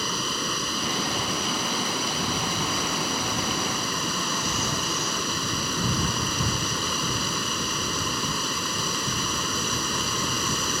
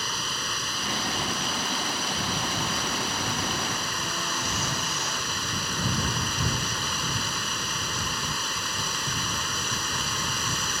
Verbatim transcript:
(no speech)